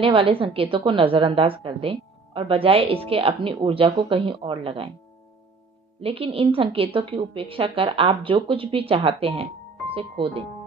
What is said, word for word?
मिलने वाले संकेतों को नज़रअंदाज कर दें और बजाय इसके अपनी ऊर्जा को कहीं और लगाएं। लेकिन इन संकेतों की उपेक्षा कर आप जो कुछ भी चाहते हैं उसे खो दें।